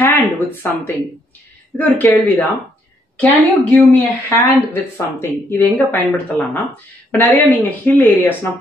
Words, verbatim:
hand with something. இது ஒரு கேள்விதான். Can you give me a hand with something? இது எங்க பயன்படுத்தலாம்னா, இப்ப நிறைய நீங்க ஹில் ஏரியாஸ்னா